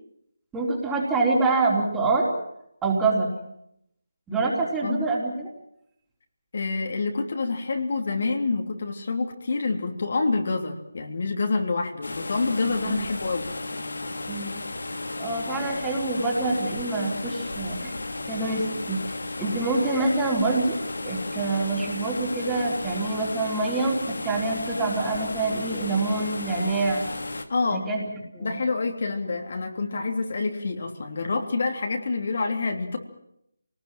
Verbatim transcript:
ممكن تحطي عليه بقى برتقال او جزر. جربتي عصير الجزر قبل كده؟ آه، اللي كنت بحبه زمان وكنت بشربه كتير البرتقال بالجزر، يعني مش جزر لوحده، البرتقال بالجزر ده انا بحبه قوي. اه فعلا حلو، وبرضه هتلاقيه ما فيهوش كالوريز كتير. انت ممكن مثلا برضه كمشروبات وكده تعملي مثلا ميه وتحطي عليها قطع بقى، مثلا ايه، ليمون، نعناع، اه هكذا. ده حلو قوي الكلام ده، انا كنت عايزه اسالك فيه اصلا، جربتي بقى الحاجات اللي بيقولوا عليها دي